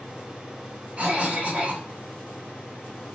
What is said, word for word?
(no speech)